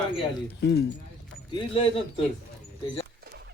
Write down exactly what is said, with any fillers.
आली ती लय नंतर